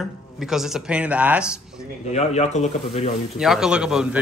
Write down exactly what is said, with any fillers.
because it's a pain in the ass. Y'all, y'all can look up a video on YouTube. Y'all can look up a video.